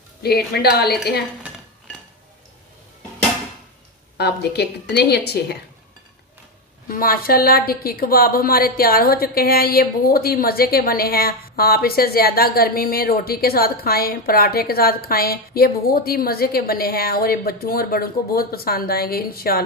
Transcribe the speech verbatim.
Plate में डाल लेते हैं। आप देखिए कितने ही अच्छे हैं माशाल्लाह। टिक्की कबाब हमारे तैयार हो चुके हैं। ये बहुत ही मजे के बने हैं। आप इसे ज्यादा गर्मी में रोटी के साथ खाएं, पराठे के साथ खाएं। ये बहुत ही मजे के बने हैं और ये बच्चों और बड़ों को बहुत पसंद आएंगे इंशाल्लाह।